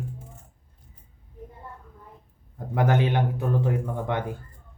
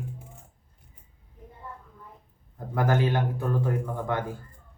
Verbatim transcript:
At madali lang ito lutuin mga buddy.